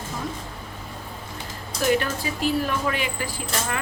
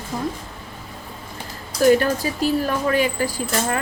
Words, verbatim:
এখন তো এটা হচ্ছে তিন লহরে একটা সীতাহার।